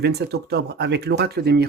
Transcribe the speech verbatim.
vingt-sept octobre avec l'Oracle des Miracles.